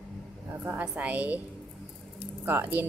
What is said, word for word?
แล้วก็อาศัยเกาะดิน